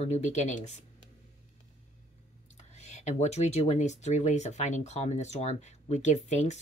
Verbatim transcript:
or new beginnings. And what do we do when these three ways of finding calm in the storm? We give thanks